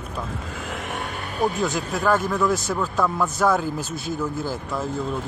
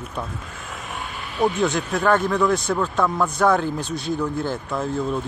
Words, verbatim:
Oddio, se Petraghi mi dovesse portare a Mazzarri mi suicido in diretta, eh, io ve lo dico.